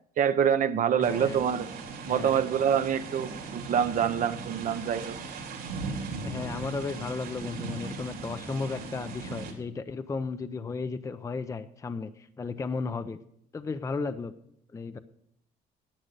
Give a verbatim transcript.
Share করে অনেক ভালো লাগলো তোমার মতামত গুলো, আমি একটু বুঝলাম, জানলাম, শুনলাম। যাই হোক। হ্যাঁ, আমারও বেশ ভালো লাগলো বন্ধু। মানে এরকম একটা অসম্ভব একটা বিষয়, যে এটা এরকম যদি হয়ে যেতে হয়ে যায় সামনে, তাহলে কেমন হবে। তো বেশ ভালো লাগলো মানে এই